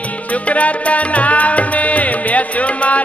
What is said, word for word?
शुक्र तनाव में बेसुमार